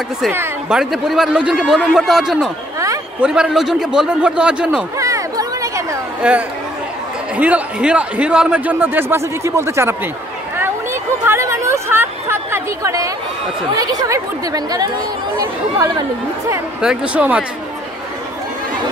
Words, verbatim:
লাগতেছে বাড়িতে পরিবারের লোকজনকে বলবেন ভোট দেওয়ার জন্য পরিবারের লোকজনকে বলবেন ভোট দেওয়ার জন্য হ্যাঁ বলবো না কেন হিরো হিরো হিরো আলমের জন্য দেশবাসীকে কি বলতে চান আপনি উনি খুব ভালো মানুষ সব সব কাজই করে আচ্ছা উনিকে সবাই ভোট দেবেন কারণ উনি খুব ভালো মানুষ বুঝছেন থ্যাংক ইউ সো মাচ